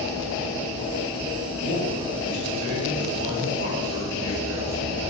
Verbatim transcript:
Or just take one proper geographic